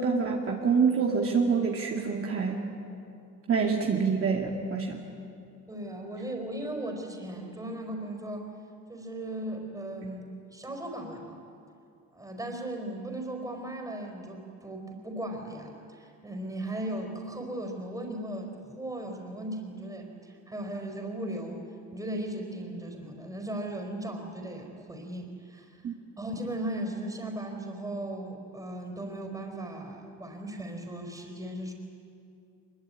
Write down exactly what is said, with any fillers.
办法把工作和生活给区分开，那也是挺疲惫的，好像。对呀，我这我因为我之前做的那个工作就是嗯销售岗位嘛，呃，但是你不能说光卖了你就不不不管了呀，嗯，你还有客户有什么问题或者货有什么问题，你就得还有还有这个物流，你就得一直盯着什么的，那只要有人找你就得回应，然后基本上也是下班之后，嗯、都没有办法完全说时间是